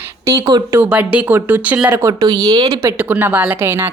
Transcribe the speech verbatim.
tea కొట్టు, బడ్డీ కొట్టు, చిల్లర కొట్టు ఏది పెట్టుకున్న వాళ్ళకైనా